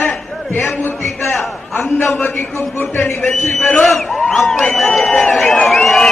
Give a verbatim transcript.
தேமுதிக அந்த வகிக்கும் கூட்டணி வெற்றி பெறும். அப்ப இந்த திட்டங்களை